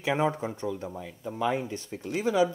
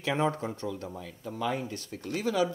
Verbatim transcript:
cannot control the mind. The mind is fickle. Even Arjuna